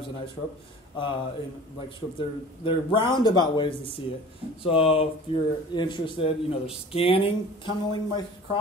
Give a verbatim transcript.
in iStrope. Uh, in Microscope, there there are roundabout ways to see it. So if you're interested, you know, there's scanning tunneling microscopy.